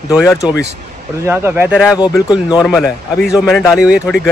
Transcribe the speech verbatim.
दो हज़ार चौबीस। और जो यहाँ का वेदर है वो बिल्कुल नॉर्मल है। अभी जो मैंने डाली हुई है थोड़ी